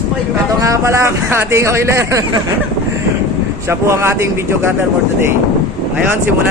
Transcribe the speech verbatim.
Ito nga pala ang ating oiler. Siya po ang ating video cutter for today. Ngayon, simulan